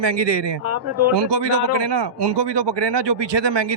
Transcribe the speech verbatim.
महंगी दे रहे हैं, उनको भी तो पकड़े ना, उनको भी तो पकड़े ना जो पीछे से महंगी